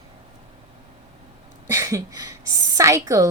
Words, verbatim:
cycle